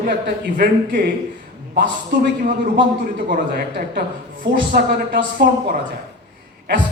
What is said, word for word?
একটা ইভেন্টকে বাস্তবে কিভাবে রূপান্তরিত করা যায়, একটা একটা ফোর্স আকারে ট্রান্সফর্ম করা যায়।